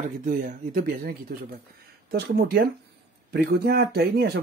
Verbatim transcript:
gitu ya. Itu biasanya gitu sobat. Terus kemudian berikutnya ada ini ya sobat.